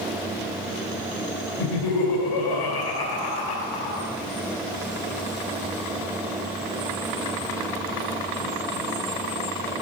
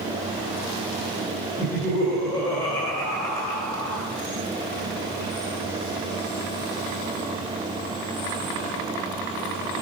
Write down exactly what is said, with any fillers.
(no speech)